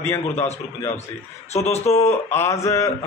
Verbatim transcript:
गुरदासपुर पंजाब से। सो दोस्तों आज